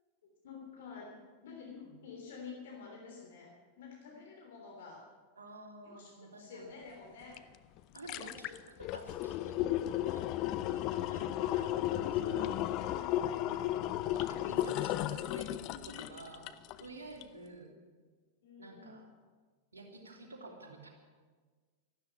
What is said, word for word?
そっか。なんか料理に一緒に行ってもあれですね。なんか食べれるものが欲ああ、しいますよね、でもね。あ、なんかもう、そういう時は、とりあえず、うんうん。なんか、焼き鳥とかも食べたい。